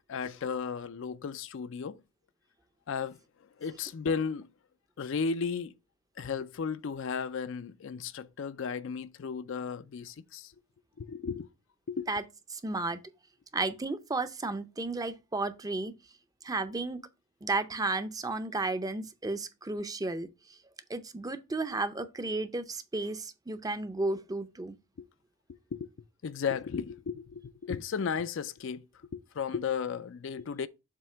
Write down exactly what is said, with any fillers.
at a local studio. I've It's been really helpful to have an instructor guide me through the basics. That's smart. I think for something like pottery, having that hands on guidance is crucial. It's good to have a creative space you can go to too. Exactly. It's a nice escape from the day to day.